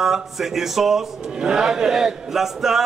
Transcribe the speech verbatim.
C'est Essos, la Star.